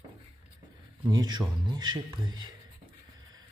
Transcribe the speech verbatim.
Нічого не шипить.